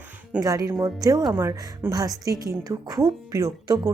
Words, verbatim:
গাড়ির মধ্যেও আমার ভাস্তি কিন্তু খুব বিরক্ত